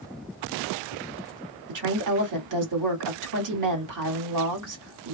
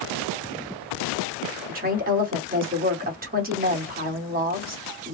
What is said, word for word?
A trained elephant does the work of twenty men piling logs,